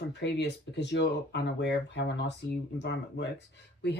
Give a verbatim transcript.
from previous, because you're unaware of how an Aussie environment works, we